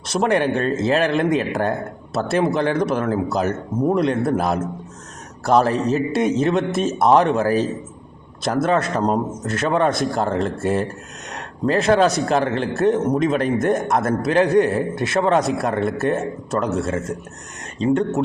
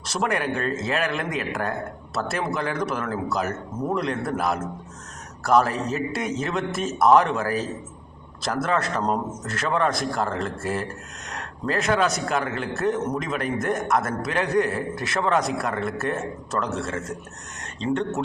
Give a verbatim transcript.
சுப நேரங்கள் ஏழரைலேருந்து எட்டரை, பத்தே முக்கால்லேருந்து பதினொன்றே முக்கால், மூணுலேருந்து நாலு. காலை எட்டு இருபத்தி ஆறு வரை சந்திராஷ்டமம் ரிஷபராசிக்காரர்களுக்கு. மேஷராசிக்காரர்களுக்கு முடிவடைந்து அதன் பிறகு ரிஷபராசிக்காரர்களுக்கு தொடங்குகிறது. இன்று